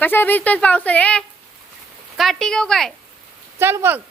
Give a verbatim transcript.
कशाला भिजतोय पावसात? ए काठी घेऊ काय? चल बघ.